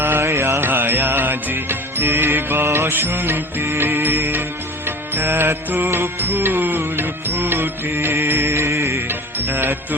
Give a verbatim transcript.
যে এ বসন্তে এত ফুল ফুটে এত